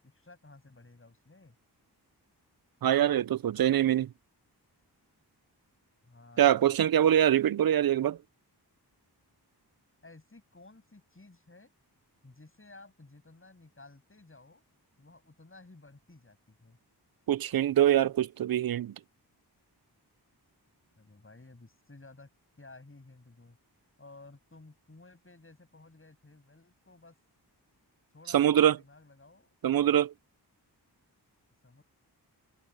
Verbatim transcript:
Extra कहाँ से बढ़ेगा उसमें। हाँ यार, ये तो सोचा ही नहीं मैंने। क्या हाँ। क्वेश्चन, क्या बोले यार, रिपीट करो यार एक बार। ऐसी कौन सी चीज है जिसे आप जितना निकालते जाओ वह उतना ही बढ़ती जाती है। कुछ हिंट दो यार, कुछ तो भी हिंट। अरे भाई अब इससे ज्यादा क्या ही हिंट दूं। और तुम कुएं पे जैसे पहुंच गए थे वेल तो बस थोड़ा सा और समुद्र। दिमाग लगाओ। समुद्र। समुद्र।